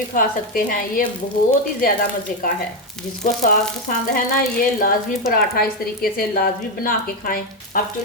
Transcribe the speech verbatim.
खा सकते हैं। ये बहुत ही ज़्यादा मज़े का है। जिसको साग पसंद है ना, ये लाजमी पराठा इस तरीके से लाजमी बना के खाएं। अब